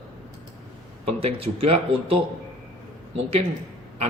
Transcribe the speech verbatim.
Penting juga untuk mungkin